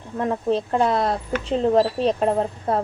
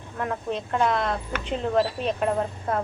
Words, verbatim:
మనకు ఎక్కడ కుచ్చులు వరకు ఎక్కడ వరకు